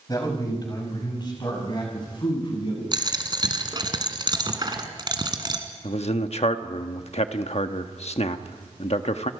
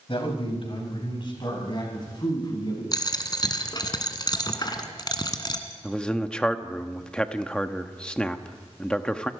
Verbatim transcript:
That would be a time for him to start back with food for the others. I was in the chart room with Captain Carter, Snap, and Doctor Frank.